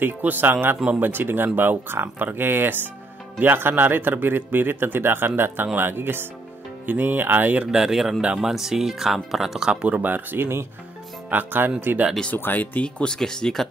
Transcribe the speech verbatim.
Tikus sangat membenci dengan bau kamper, guys. Dia akan lari terbirit-birit dan tidak akan datang lagi, guys. Ini air dari rendaman si kamper atau kapur barus ini akan tidak disukai tikus, guys. Jika